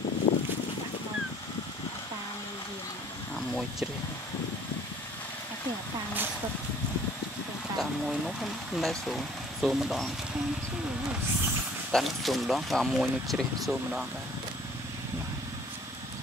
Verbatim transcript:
ตาไม่เย็นมวยเฉยแต่ตาไม่สดตามวยนกได้สูงสูงมาดองตาสูงดองตามวยนกเฉยสูงมาดองได้